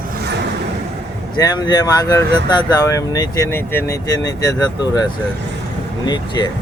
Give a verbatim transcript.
જેમ જેમ આગળ જતા જાઓ એમ નીચે નીચે નીચે નીચે જતું રહેશે નીચે